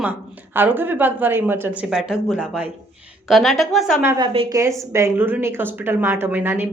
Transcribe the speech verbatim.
આરોગ્ય વિભાગ દ્વારા ઇમરજન્સી બેઠક બોલાવાઈ. કર્ણાટકમાં સામે આવ્યા બે કેસ. બેંગલુરુની એક હોસ્પિટલમાં આઠ મહિનાની